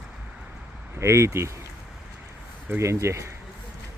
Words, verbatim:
에이디. 여기 이제